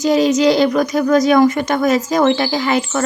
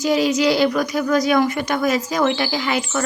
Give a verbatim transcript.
এই যে এবড়ো থেবড়ো যে অংশটা হয়েছে ওইটাকে হাইড করা